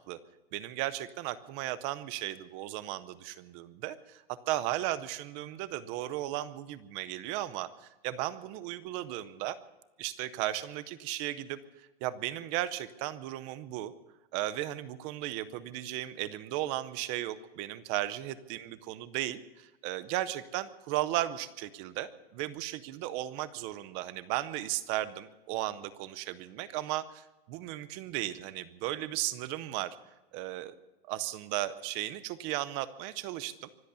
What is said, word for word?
Benim gerçekten aklıma yatan bir şeydi bu o zaman da düşündüğümde. Hatta hâlâ düşündüğümde de doğru olan bu gibime geliyor ama ya, ben bunu uyguladığımda, işte, karşımdaki kişiye gidip, "Ya, benim gerçekten durumum bu, eee, ve, hani, bu konuda yapabileceğim, elimde olan bir şey yok, benim tercih ettiğim bir konu değil. Eee, gerçekten kurallar bu şekilde ve bu şekilde olmak zorunda. Hani, ben de isterdim o anda konuşabilmek ama bu mümkün değil. Hani, böyle bir sınırım var." eee, aslında şeyini çok iyi anlatmaya çalıştım.